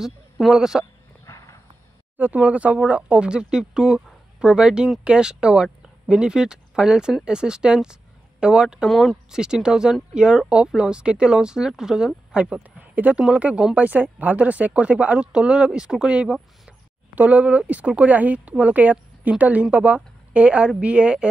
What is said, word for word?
তোমালোকে তোমালোকে চাব পাৰা objective two providing cash award benefit financial assistance award amount sixteen thousand year of launch কেতিয়া লঞ্চ হৈছিলে টু থাউজেণ্ড ফাইভত এতিয়া তোমালোকে গম পাইছাই ভালদৰে চেক কৰি থাকিবা আৰু তললৈ স্ক্ৰল কৰি আহিবা তললৈ স্ক্ৰল কৰি আহি তোমালোকে ইয়াত তিনিটা লিংক পাবা এ আৰ বি এ